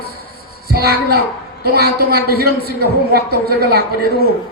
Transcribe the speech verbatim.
salamin lang tumaan tumaan dihiram Singapore waktu jaga lah pada itu